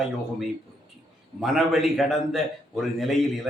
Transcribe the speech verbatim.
யோகமே போற்றி. மனவழி கடந்த ஒரு நிலையில்